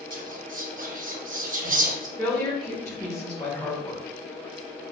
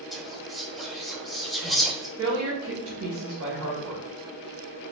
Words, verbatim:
Failure kicked to pieces by hard work.